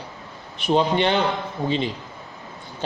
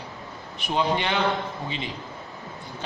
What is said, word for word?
Suapnya begini.